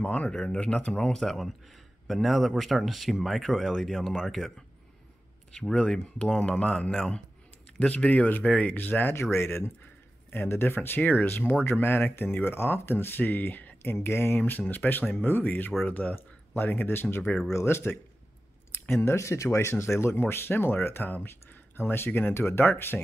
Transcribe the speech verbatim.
monitor, and there's nothing wrong with that one. But now that we're starting to see micro L E D on the market, it's really blowing my mind. Now, this video is very exaggerated, and the difference here is more dramatic than you would often see in games, and especially in movies where the lighting conditions are very realistic. In those situations, they look more similar at times, unless you get into a dark scene.